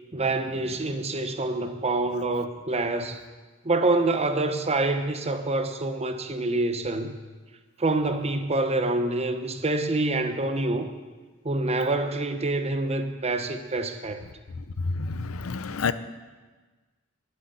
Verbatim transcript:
when he insists on the pound or flash, but on the other side, he suffers so much humiliation from the people around him, especially Antonio, who never treated him with basic respect. I